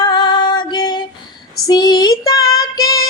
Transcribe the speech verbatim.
लागे। सीता के